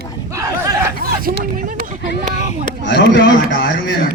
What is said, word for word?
ஆறுமையா